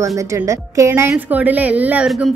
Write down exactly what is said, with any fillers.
വന്നിട്ടുണ്ട്. K nine സ്ക്വാഡിലെ എല്ലാവർക്കും